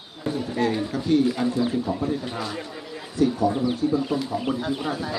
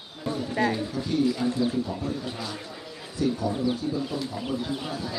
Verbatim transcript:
เองที่อัญเชิญสิ่งของพระราชทานสิ่งของจำนวนที่เบื้องต้นของบริษัทราช